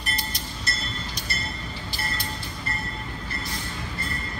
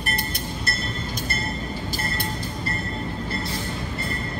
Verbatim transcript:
(no speech)